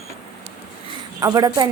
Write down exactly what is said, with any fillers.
അവിടെ തന്നെ